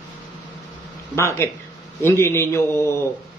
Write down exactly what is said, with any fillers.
Bakit? Hindi ninyo